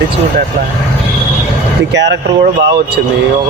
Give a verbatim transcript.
చూడండి అట్లా ఈ క్యారెక్టర్ కూడా బాగా వచ్చింది. ఒక